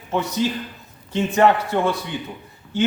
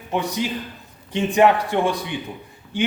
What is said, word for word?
по всіх кінцях цього світу.